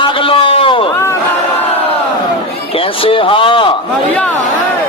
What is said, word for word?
भाग लो। कैसे हो?